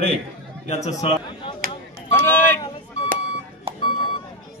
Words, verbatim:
याचं